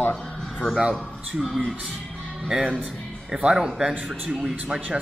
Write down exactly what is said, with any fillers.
for about two weeks, and if I don't bench for two weeks, my chest